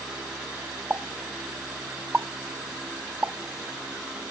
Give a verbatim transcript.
(no speech)